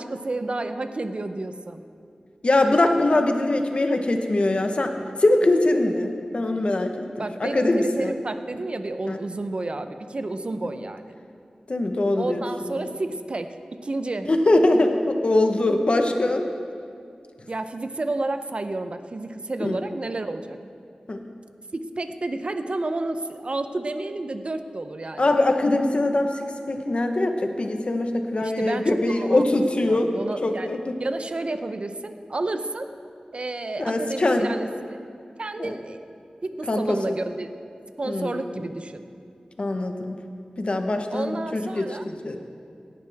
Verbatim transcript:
aşkı sevdayı hak ediyor diyorsun. Ya bırak, bunlar bir dilim ekmeği hak etmiyor ya. Sen, senin kriterin ne? Ben onu merak ettim. Bak benim kriterim tak dedim ya, bir ha. uzun boy abi. Bir kere uzun boy yani. Değil mi? Doğru Ondan diyorsun. sonra six pack. İkinci. Oldu. Başka? Ya fiziksel olarak sayıyorum bak. Fiziksel olarak neler olacak? Six pack dedik. Hadi tamam, onu altı demeyelim de dört de olur yani. Abi akademisyen adam six pack nerede yapacak? Bilgisayarın başında klavyeye işte ben göbeği o tutuyor. Ona, çok yani, ya da şöyle yapabilirsin. Alırsın. E, akademisyenlisini. Kendin fitness salonuna gönder. Sponsorluk hmm. gibi düşün. Anladım. Bir daha baştan çocuk yetiştireceğiz.